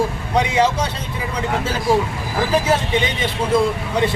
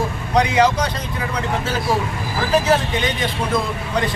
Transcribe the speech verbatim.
మరి అవకాశం ఇచ్చినటువంటి పెద్దలకు కృతజ్ఞతలు తెలియజేసుకుంటూ మరి